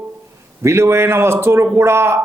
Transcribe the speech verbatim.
విలువైన వస్తువులు కూడా